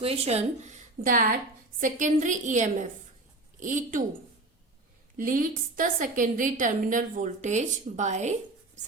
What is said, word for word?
question that secondary E M F E two leads the secondary terminal voltage by